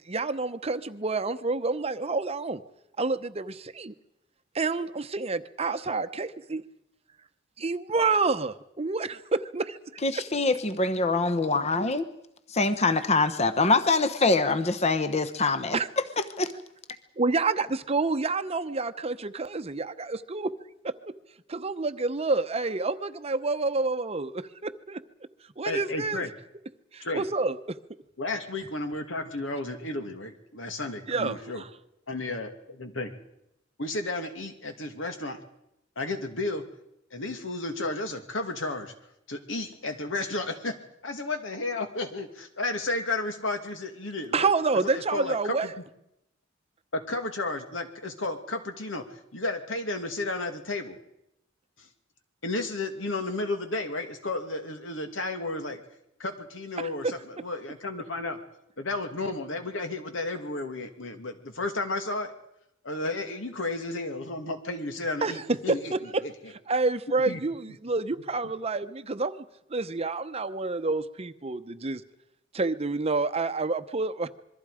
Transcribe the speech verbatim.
Y'all know I'm a country boy. I'm frugal. I'm like, hold on. I looked at the receipt, and I'm, I'm seeing outside catering fee. Bruh, what? Kitchen fee if you bring your own wine. Same kind of concept. I'm not saying it's fair. I'm just saying it is common. Well, y'all got the school. Y'all know y'all country cousin. Y'all got the school. Because I'm looking, look. Hey, I'm looking like, whoa, whoa, whoa, whoa, whoa. What hey, is hey, this? Trey, Trey, what's up? Last week when we were talking to you, I was in Italy, right? Last Sunday. Yeah. On the, show, on the uh, thing. We sit down and eat at this restaurant. I get the bill, and these fools are charge us a cover charge to eat at the restaurant. I said, what the hell? I had the same kind of response you said you did. Hold on, they charge y'all like what? A cover charge, like it's called Cupertino. You got to pay them to sit down at the table. And this is, you know, in the middle of the day, right? It's called, it was an Italian word, like Cupertino or something. Well, I come to find out. But that was normal. That we got hit with that everywhere we went. But the first time I saw it, I was like, hey, you crazy as hell. So I'm going to pay you to sit down and eat. Hey, Frank, you look, you probably like me, because I'm, listen, y'all, I'm not one of those people that just take the, you know, I, I, I put